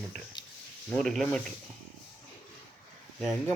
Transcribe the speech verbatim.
நூறு கிலோமீட்ரு எங்கே